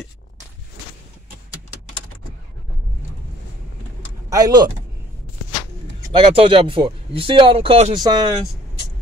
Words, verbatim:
Hey, look. Like I told y'all before, if you see all them caution signs,